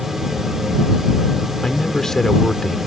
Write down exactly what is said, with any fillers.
I never said a word to him.